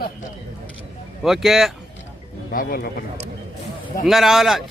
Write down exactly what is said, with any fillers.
Okay ఇంకా రావాలా.